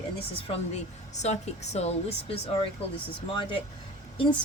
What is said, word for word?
And this is from the Psychic Soul Whispers Oracle. This is my deck.